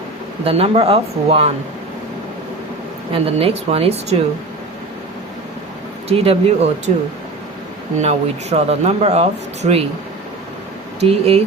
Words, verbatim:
the number of one. And the next one is two. T W O two. Now we draw the number of three. T H